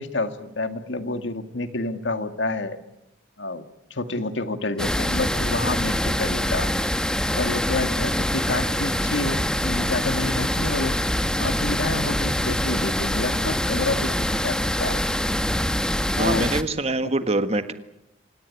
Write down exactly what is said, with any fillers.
Guest house होता है मतलब वो जो रुकने के लिए उनका होता है अ, छोटे-मोटे होटल जैसे बस वहाँ पे मैं खरीदता हूँ। और घर के पास में भी इतनी ज़्यादा नहीं होती है, अ, किराया मुझे खुद को देते हैं, लगभग पंद्रह सौ रुपए का होता है। हाँ, मैंने भी सुना है उनको डोरमेट